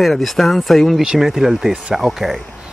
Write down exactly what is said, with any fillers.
La distanza è undici metri d'altezza, ok.